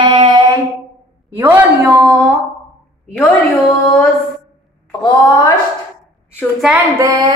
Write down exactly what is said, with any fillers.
yo-yo, yo-yos, Rost, Schutzhände.